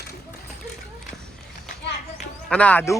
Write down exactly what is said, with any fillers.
અને આદુ